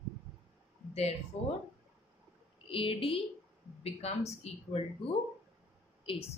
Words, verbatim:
Therefore, A D becomes equal to A C.